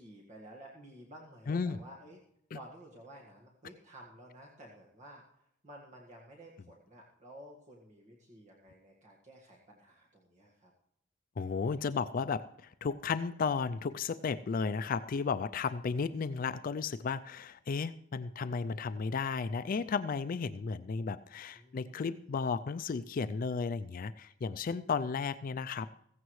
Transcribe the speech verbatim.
ขี่ไปแล้วแหละ มีบ้างไหมอืม แบบว่า เฮ้ย ตอนที่คุณจะว่ายน้ำอะ เฮ้ย ทำแล้วนะ แต่เหมือนว่ามัน มันยังไม่ได้ผลน่ะ แล้วคุณมีวิธียังไงในการแก้ไขปัญหาตรงเนี้ยครับ? โอ้โฮ จะบอกว่าแบบทุกขั้นตอนทุกสเต็ปเลยนะครับที่บอกว่าทำไปนิดหนึ่งแล้ว ก็รู้สึกว่า เอ๊ะ มัน ทำไมมันทำไม่ได้นะ เอ๊ะ ทำไมไม่เห็นเหมือนในแบบ อืในคลิปม บอก หนังสือเขียนเลย อะไรอย่างเงี้ย อย่างเช่น ตอนแรกเนี่ยนะครับ